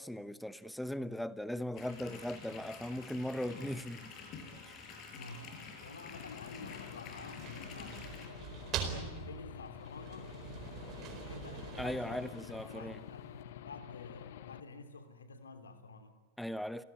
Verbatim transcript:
بس ما بيفطرش، بس لازم يتغدى، لازم اتغدى اتغدى بقى، فاهم؟ ممكن مرة واتنين. ايوه عارف الزعفران. بعد بعد العين السخنه حته اسمها الزعفرانه. ايوه عارف.